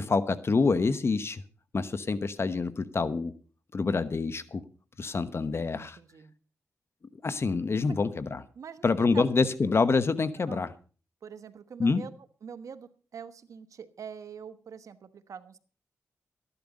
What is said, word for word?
falcatrua existe, mas se você emprestar dinheiro para o Itaú, para o Bradesco, para o Santander, Entendi. assim, eles não vão quebrar. Mas Para nesse para um banco caso desse quebrar, o Brasil tem que não. quebrar. Por exemplo, que o meu Hum? medo o meu medo é o seguinte, é eu, por exemplo, aplicar num